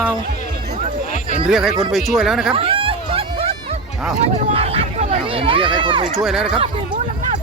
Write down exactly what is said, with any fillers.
เห็นเรียกให้คนไปช่วยแล้วนะครับอ้าวเห็นเรียกให้คนไปช่วยแล้วนะครับ